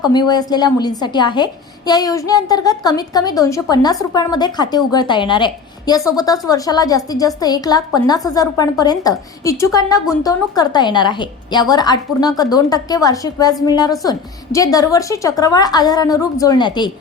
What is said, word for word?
कमी वय असलेल्या मुलींसाठी आहे। या योजनेअंतर्गत कमीत कमी दोनशे पन्नास रुपयांमध्ये खाते उघडता येणार आहे। यासोबतच वर्षाला जास्तीत जास्त एक लाख पन्नास हजार रुपयांपर्यंत इच्छुकांना गुंतवणूक करता येणार आहे। यावर आठ पूर्णांक दोन टक्के वार्षिक व्याज मिळणार असून जे दरवर्षी चक्रवाढ आधारानुरूप जोडण्यात येईल।